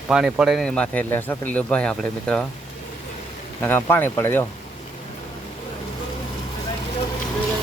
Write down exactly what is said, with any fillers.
પાણી પડે નહીં માથે એટલે છત્રી ઉભાય આપણે મિત્ર, પાણી પડે જો